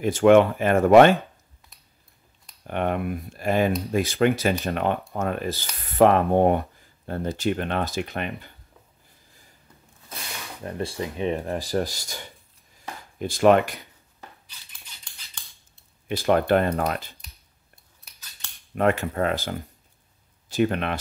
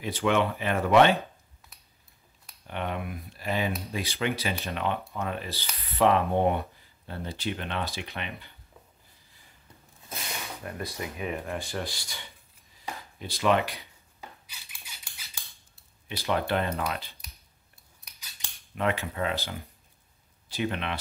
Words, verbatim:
it's well out of the way. Um, and the spring tension on, on it is far more than the cheaper nasty clamp. Than this thing here. That's just, it's like, it's like day and night. No comparison. Cheaper nasty.